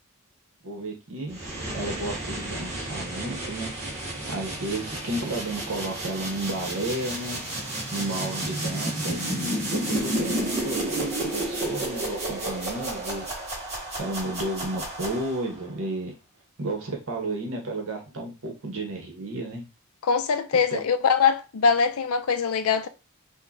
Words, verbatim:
Vou ver aqui, ela gosta de dançar muito, né? Às vezes quem está dando coloca ela num balé, né? Numa aula de dança. Se ela mudou alguma coisa, ver, igual você falou aí, né? Para ela gastar um pouco de energia, né? Com certeza. Então, E o balé, balé tem uma coisa legal